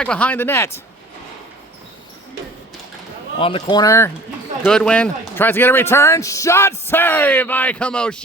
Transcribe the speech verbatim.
behind the net. On the corner, Goodwin tries to get a return. Shot save by Komoshi.